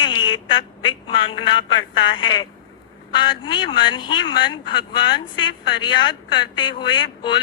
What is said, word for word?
लिए तक भिख मांगना पड़ता है। आदमी मन ही मन भगवान से फरियाद करते हुए बोला,